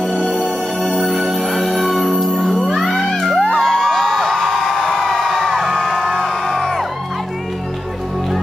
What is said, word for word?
(no speech)